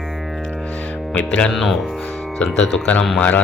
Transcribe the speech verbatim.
मित्रांनो, संत तुकाराम महाराज